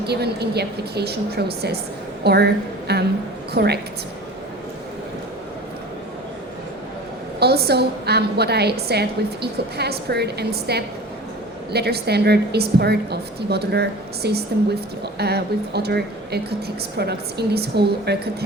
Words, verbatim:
given in the application process are um, correct. Also, um, what I said with EcoPassport and STEP letter standard is part of the modular system with, the, uh, with other OEKO-TEX products in this whole OEKO-TEX